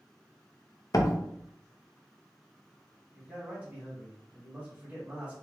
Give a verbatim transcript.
You've got a right to be hungry, and you mustn't forget Ma's